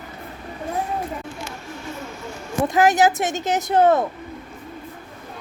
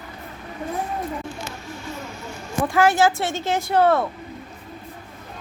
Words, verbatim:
কোথায় যাচ্ছ? এদিকে এসো।